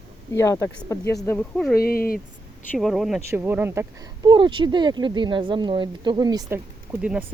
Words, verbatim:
Я так з під'їзду виходжу і чи ворона, чи ворон так поруч іде, як людина за мною, до того міста, куди нас